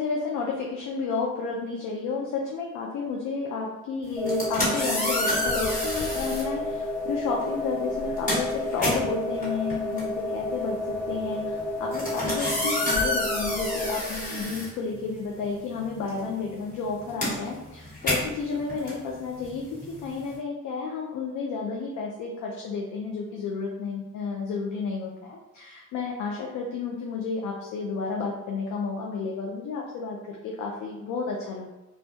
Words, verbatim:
तरह से नोटिफ़िकेशन भी ऑफ रखनी चाहिए और सच में काफ़ी मुझे आपकी ये आपकी बात से भरोसा हुआ कि ऑनलाइन जो शॉपिंग सर्विस में काफ़ी ऐसे फ्रॉड होते हैं, हम उनसे कैसे बच सकते हैं। आपने काफ़ी अच्छी चीज़ें बताई, जैसे आपने टीवीज़ को लेके भी बताई कि हमें बाय वन गेट वन जो ऑफ़र आया है, तो ऐसी चीज़ों में हमें नहीं फँसना चाहिए क्योंकि कहीं न कहीं क्या है हम उनमें ज़्यादा ही पैसे खर्च देते हैं जो कि ज़रूरत नहीं अ, ज़रूरी नहीं होता है। मैं आशा करती हूँ कि मुझे आपसे दोबारा बात करने का मौका मिलेगा और मुझे आपसे बात करके काफ़ी बहुत अच्छा लगा।